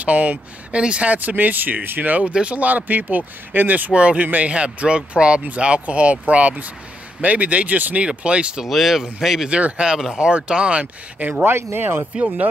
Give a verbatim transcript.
home, and he's had some issues. You know, there's a lot of people in this world who may have drug problems, alcohol problems. Maybe they just need a place to live, and maybe they're having a hard time. And right now, if you'll notice,